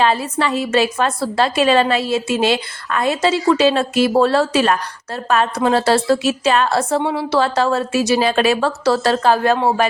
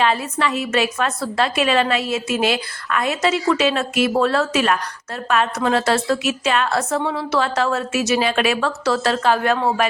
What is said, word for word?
आलीच नाही, ब्रेकफास्ट सुद्धा केलेला नाहीये तिने, आहे तरी कुठे नक्की, बोलव तिला. तर पार्थ म्हणत असतो की त्या असं म्हणून तो आता वरती जिन्याकडे बघतो तर काव्या मोबाईल